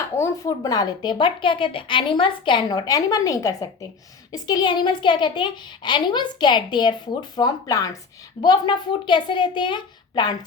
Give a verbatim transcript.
Own food बना लेते हैं, बट क्या कहते हैं, एनिमल्स कैन नॉट, एनिमल नहीं कर सकते। इसके लिए एनिमल्स क्या कहते हैं, animals gate their food from plants, वो अपना फूड कैसे लेते हैं, प्लांट